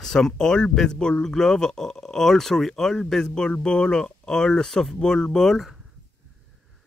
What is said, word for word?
some old baseball glove, all sorry, all baseball ball, all softball ball.